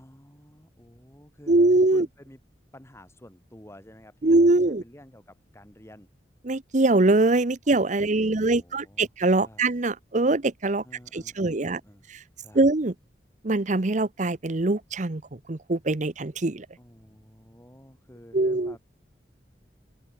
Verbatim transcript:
อ๋อโอ้คืออืมคุณเป็นมีปัญหาส่วนตัวใช่ไหมครับอืที่ไม่ใช่เป็นมเรื่องเกี่ยวกับการเรียนไม่เกี่ยวเลยไม่เกี่ยวอะไรเลโอ้ยก็เด็กทะเลาะครับกันน่ะเออเด็กทะเลาะเอกันเฉยๆอะอๆๆๆๆครับซึ่งมันทำให้เรากลายเป็นลูกชังของคุณครูไปในทันทีเลยอ๋อคือด้วยความ